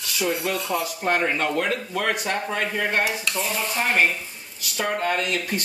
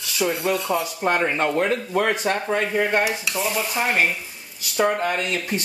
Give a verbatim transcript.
So it will cause splattering. Now where, the, where it's at right here, guys, it's all about timing. Start adding a piece